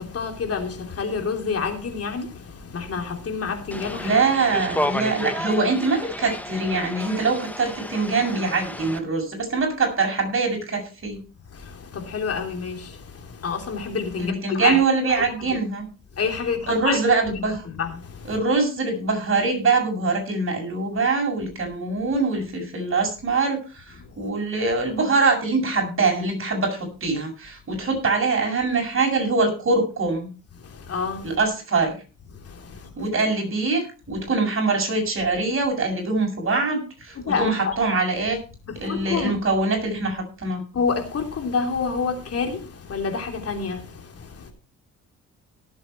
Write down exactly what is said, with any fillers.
نحطها كده مش هتخلي الرز يعجن يعني؟ ما احنا حاطين معاه بتنجان. لا, لا هو انت ما بتكتري يعني، انت لو كترت بتنجان بيعجن الرز، بس ما تكتر، حبايه بتكفي. طب حلو قوي ماشي. انا اصلا بحب البتنجان. البتنجان هو اللي بيعجنها. اي حاجه يتحط. الرز بقى بتبهر الرز بتبهريه بقى ببهارات المقلوبه والكمون والفلفل الاسمر والبهارات اللي انت حباها اللي انت حابه تحطيها، وتحط عليها اهم حاجه اللي هو الكركم اه الاصفر، وتقلبيه وتكون محمره شويه شعريه وتقلبيهم في بعض وتقوم حطهم على ايه المكونات اللي احنا حطيناها. هو الكركم ده هو هو الكاري ولا ده حاجه تانية؟